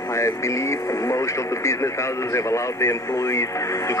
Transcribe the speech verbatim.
I believe most of the business houses have allowed the employees to